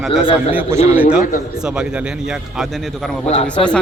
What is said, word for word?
आता सांगली उपोषणाला इथं सहभागी झाले आणि या आदरणीय तुकाराम बाबांच्या विश्वासाने